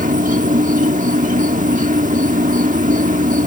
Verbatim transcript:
(no speech)